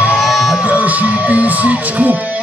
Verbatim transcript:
A další písničku